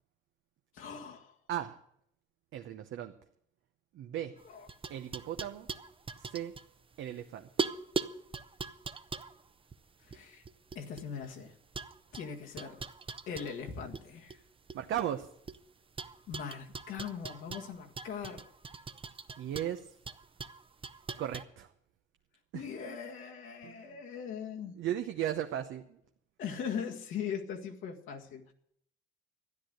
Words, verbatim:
A. El rinoceronte. B. El hipopótamo. C. El elefante. Esta sí me la sé. Tiene que ser el elefante. ¿Marcamos? Marcamos, vamos a marcar. Y es correcto. Bien. Yo dije que iba a ser fácil. Sí, esta sí fue fácil.